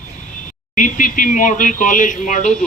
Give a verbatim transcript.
P P P model college ಮಾಡೋದು